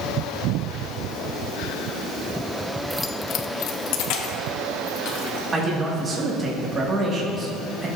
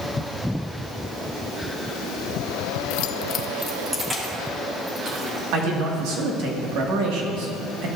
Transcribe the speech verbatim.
I did not facilitate the preparations.